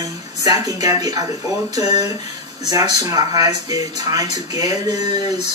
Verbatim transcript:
Zach and Gabby are the altar. Zach Summer has their time together.